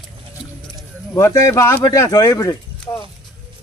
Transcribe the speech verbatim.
മൊത്തം പാവപ്പെട്ട തൊഴിൽപ്പെട്ട്